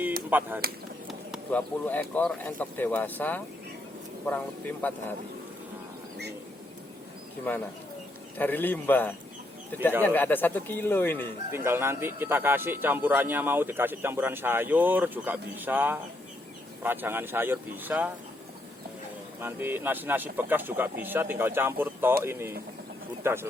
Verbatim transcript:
empat hari. dua puluh ekor entok dewasa kurang lebih empat hari. Nah, ini gimana? Dari limbah. Tidaknya nggak ada satu kilo ini. Tinggal nanti kita kasih campurannya, mau dikasih campuran sayur juga bisa, rajangan sayur bisa, nanti nasi-nasi bekas juga bisa, tinggal campur tok ini sudah selesai.